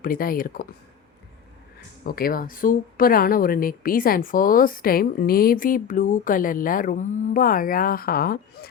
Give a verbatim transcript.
இப்படி தான் இருக்கும். ஓகேவா, சூப்பரான ஒரு neck piece. And first time navy blue கலரில் ரொம்ப அழகாக